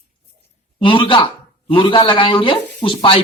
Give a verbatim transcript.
मुर्गा मुर्गा लगाएंगे उस पाइप